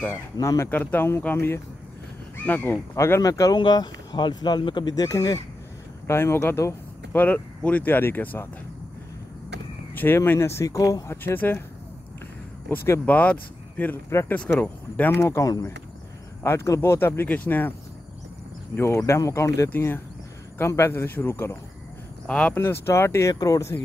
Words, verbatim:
सकता है। ना मैं करता हूँ काम ये ना कहूँ, अगर मैं करूँगा हाल फिलहाल में कभी देखेंगे टाइम होगा तो, पर पूरी तैयारी के साथ। छः महीने सीखो अच्छे से, उसके बाद फिर प्रैक्टिस करो डेमो अकाउंट में। आजकल बहुत एप्लीकेशनें हैं जो डेमो अकाउंट देती हैं, कम पैसे से शुरू करो। आपने स्टार्ट एक करोड़ से